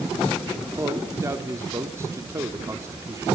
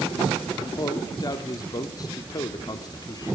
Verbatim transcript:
Paul now used boats to tow the Constitution.